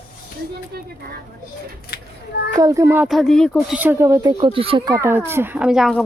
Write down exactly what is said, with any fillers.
কালকে মাথা দিয়ে কচু শাক হবে, তাই কচু শাক কাটা হচ্ছে। আমি জামা